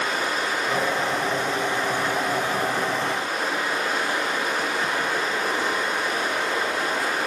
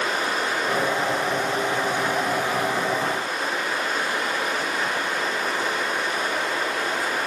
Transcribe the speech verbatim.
(no speech)